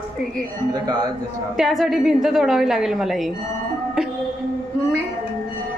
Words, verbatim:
त्यासाठी भिंत तोडावी लागेल मला ही.